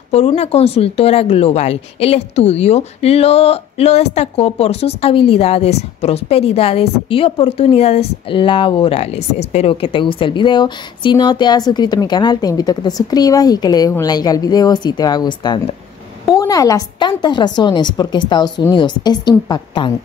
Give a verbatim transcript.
por una consultora global. El estudio lo, lo destacó por sus habilidades, prosperidades y oportunidades laborales. Espero que te guste el video. Si no te has suscrito a mi canal, te invito a que te suscribas y que le des un like al video si te va gustando. Una de las tantas razones por qué Estados Unidos es impactante